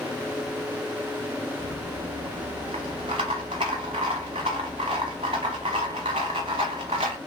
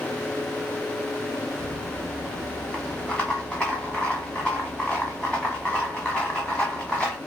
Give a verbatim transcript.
(no speech)